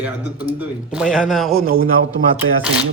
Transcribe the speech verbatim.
Kaya doon pandoy. Tumaya na ako, nauna ako tumataya sa inyo.